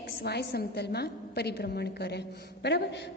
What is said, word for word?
X Y સમતલમાં પરિભ્રમણ કરે, બરાબર.